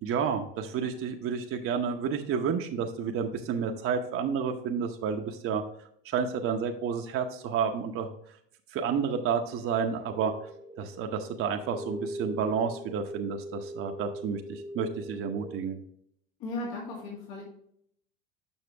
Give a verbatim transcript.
Ja, das würde ich dir würde ich dir gerne würde ich dir wünschen, dass du wieder 'n bisschen mehr Zeit für andere findest, weil du bist ja scheinst ja da 'n sehr großes Herz zu haben und auch f für andere da zu sein, aber dass äh, dass du da einfach so 'n bisschen Balance wieder findest, das äh, dazu möchte ich möchte ich dich ermutigen. Ja, danke auf jeden Fall.